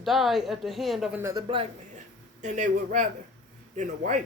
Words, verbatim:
die at the hand of another black man. And they would rather than a white